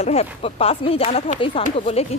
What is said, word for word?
पास में ही जाना था तो ईशान को बोले कि